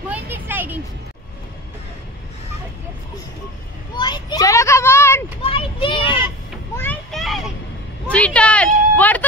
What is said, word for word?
Mohit is sliding. चलो come on. Cheater.